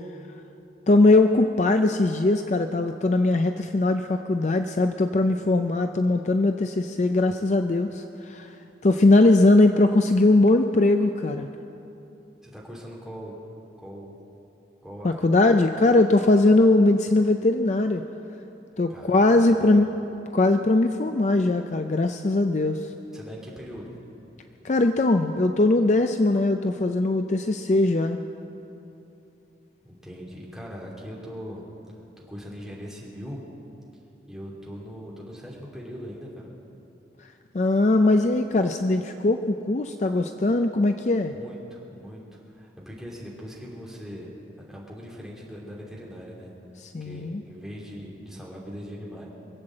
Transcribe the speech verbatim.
Tô meio ocupado esses dias, cara. Tava, tô na minha reta final de faculdade, sabe? Tô pra me formar, tô montando meu T C C, graças a Deus. Tô finalizando aí pra eu conseguir um bom emprego, cara. Você tá cursando qual, qual, qual... Faculdade? Cara, eu tô fazendo medicina veterinária. Tô Caramba. quase pra, quase pra me formar já, cara. Graças a Deus. Você tá em que período? Cara, então, eu tô no décimo, né? Eu tô fazendo o T C C já. Entendi. Cara, aqui eu tô, tô cursando engenharia civil e eu tô no, tô no sétimo período ainda, cara. Ah, mas e aí, cara, se identificou com o curso? Tá gostando? Como é que é? Muito, muito. É porque assim, depois que você. É um pouco diferente da, da veterinária, né? Porque Sim. em vez de, de salvar a vida de animais,